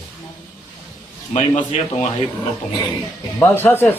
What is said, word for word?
May masaya tunga hay pulot tunga. Balsa se